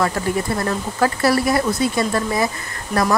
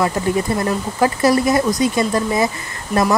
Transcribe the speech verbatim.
टमाटर लिए थे मैंने उनको कट कर लिया है। उसी के अंदर मैं नमक